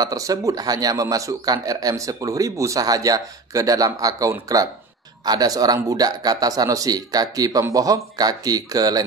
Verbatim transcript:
tersebut hanya memasukkan R M sepuluh ribu sahaja ke dalam akaun klub. Ada seorang budak, kata Sanusi, kaki pembohong, kaki ke